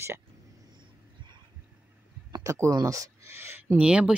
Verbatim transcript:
Такое у нас небо